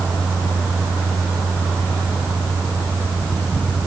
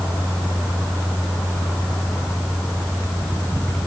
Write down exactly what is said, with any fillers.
(no speech)